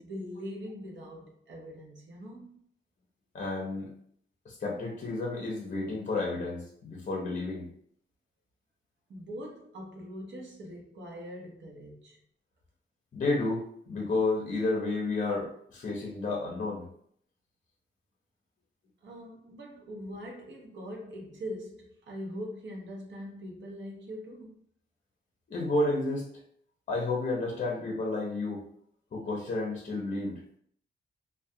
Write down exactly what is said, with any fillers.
believing without evidence, you know? And skepticism is waiting for evidence before believing. Both approaches required courage. They do, because either way we are facing the unknown. Um, but what if God exists? I hope He understands people like you too. If God exists, I hope you understand people like you who question and still believed.